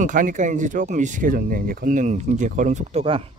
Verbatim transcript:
가니까 이제 조금 익숙해졌네. 이제 걷는 이제 걸음 속도가